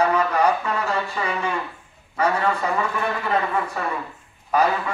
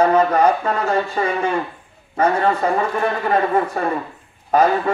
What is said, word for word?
మాకు ఆత్మను దయచేయండి, మందిరం సమృద్ధిలోనికి నడిపించండి. ఆగి